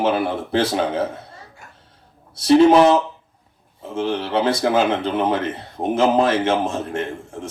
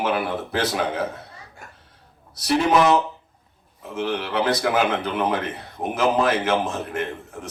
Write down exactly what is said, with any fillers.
அது பேசினாங்க. சினிமா அது ரமேஷ் கண்ணாண்ணன் சொன்ன மாதிரி உங்கள் அம்மா எங்கள் அம்மா கிடையாது, அது